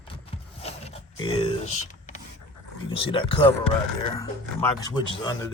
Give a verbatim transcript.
is, you can see that cover right there. The micro switch is under